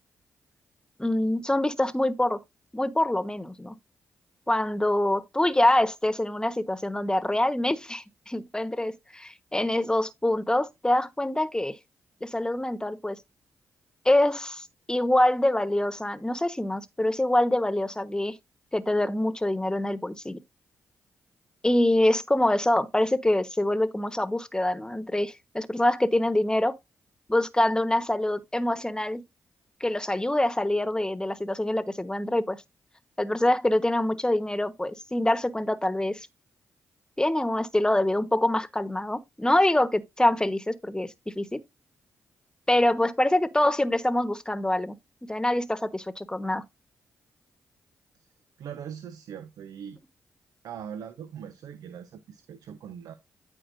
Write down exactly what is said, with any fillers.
Mm, son vistas muy por, muy por lo menos, ¿no? Cuando tú ya estés en una situación donde realmente te encuentres en esos puntos, te das cuenta que la salud mental, pues, es igual de valiosa, no sé si más, pero es igual de valiosa que, que tener mucho dinero en el bolsillo. Y es como eso, parece que se vuelve como esa búsqueda, ¿no? Entre las personas que tienen dinero buscando una salud emocional que los ayude a salir de, de la situación en la que se encuentra y pues las personas que no tienen mucho dinero, pues sin darse cuenta tal vez tienen un estilo de vida un poco más calmado. No digo que sean felices porque es difícil, pero pues parece que todos siempre estamos buscando algo. O sea, nadie está satisfecho con nada. Claro, eso es cierto. Y ah, hablando como eso de que no es satisfecho con nada.